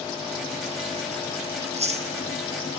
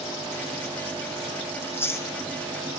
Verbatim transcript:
(no speech)